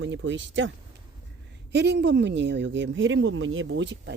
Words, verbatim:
무늬 보이시죠? 헤링본 무늬예요. 요게 헤링본 무늬의 모직 바지.